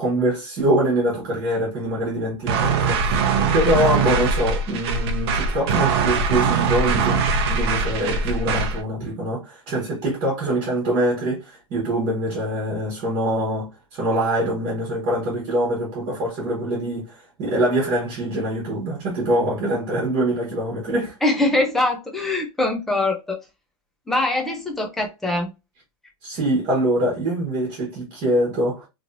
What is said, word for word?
conversione nella tua carriera, quindi magari diventi anche, però boh, non so, mh, TikTok è molto più esclusivo, YouTube invece è più una maratona, tipo, no? Cioè se TikTok sono i cento metri, YouTube invece sono, sono l'Ironman, sono i quarantadue chilometri, oppure forse pure quelle di, di- è la via francigena YouTube, cioè tipo praticamente duemila chilometri. Esatto, concordo. Vai, adesso tocca a te. Sì, allora io invece ti chiedo.